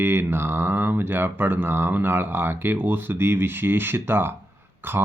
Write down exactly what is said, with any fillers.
ਨਾਮ ਜਾਂ ਪੜਨਾਮ ਨਾਲ ਆ ਕੇ ਉਸ ਦੀ ਵਿਸ਼ੇਸ਼ਤਾ